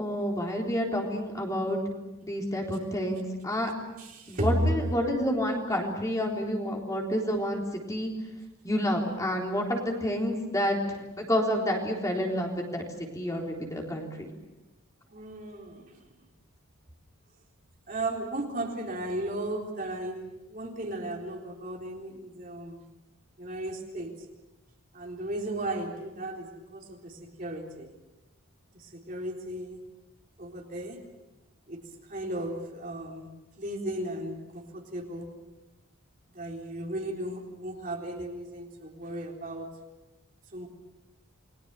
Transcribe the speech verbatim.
uh, while we are talking about these type of things, uh, what will what is the one country, or maybe what, what is the one city you love, and what are the things that because of that you fell in love with that city or maybe the country? Um, one country that I love, that I, one thing that I love about them is um, United States. And the reason why I do that is because of the security. The security over there, it's kind of um, pleasing and comfortable, that you really don't won't have any reason to worry about too